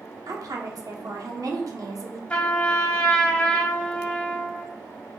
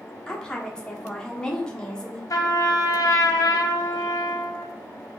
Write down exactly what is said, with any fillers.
Our pirates, therefore, had many canoes of the